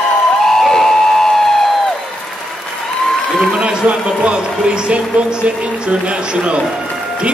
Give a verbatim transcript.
Geef hem een nice round of applause voor die Sandboxen International.